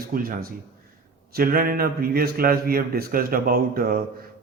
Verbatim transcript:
school Jhansi. Children, in a previous class we have discussed about uh,